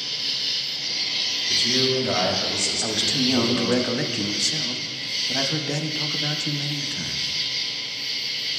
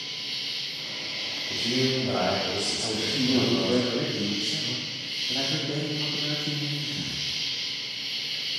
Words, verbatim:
You and I, I was, I was too young to recollect you myself, but I've heard Daddy talk about you many a time.